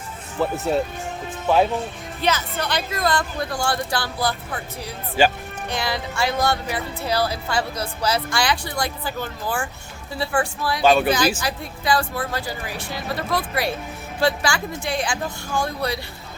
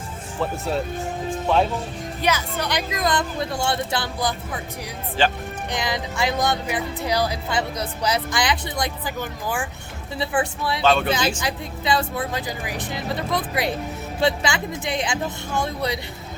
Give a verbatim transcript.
What is it? It's Bible? Yeah, so I grew up with a lot of the Don Bluth cartoons. Yeah. And I love American Tail and Fievel Goes West. I actually like the second one more than the first one. Fievel Goes East? I think that was more of my generation, but they're both great. But back in the day at the Hollywood